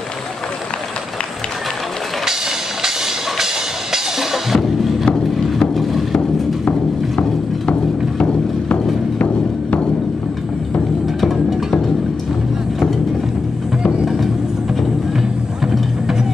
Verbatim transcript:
(no speech)